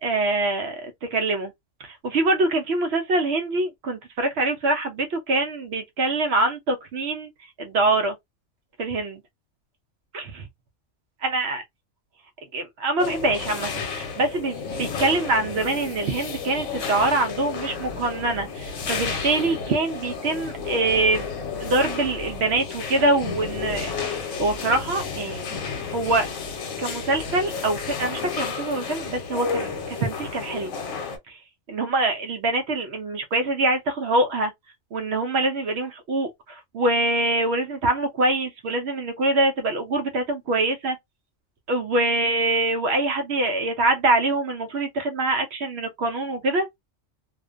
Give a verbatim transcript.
آه تكلمه. وفي برضو كان في مسلسل هندي كنت اتفرجت عليه بصراحة حبيته، كان بيتكلم عن تقنين الدعارة في الهند. انا انا ما بحبهاش عامة، بس بي- بيتكلم عن زمان ان الهند كانت الدعارة عندهم مش مقننة، فبالتالي كان بيتم آه، ضرب ال- البنات وكده. وان هو صراحة يعني هو كمسلسل او في... انا مش فاكرة مسلسل ولا مسلسل، بس هو كان كتمثيل كان حلو. ان هما البنات اللي مش كويسة دي عايزة تاخد حقوقها، وان هما لازم يبقى ليهم حقوق و... ولازم يتعاملوا كويس، ولازم ان كل ده تبقى الاجور بتاعتهم كويسة و... واي حد ي- يتعدى عليهم المفروض يتاخد معاه اكشن من القانون وكده.